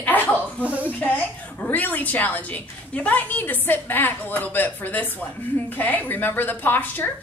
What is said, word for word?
L, okay? Really challenging. You might need to sit back a little bit for this one, okay? Remember the posture?